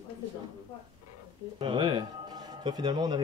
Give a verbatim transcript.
Ouais. Ouais. Toi, finalement, on arrive